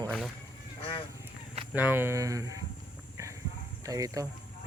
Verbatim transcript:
ano ng tayo ito